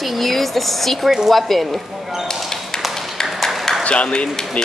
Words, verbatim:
To use the secret weapon. John Lee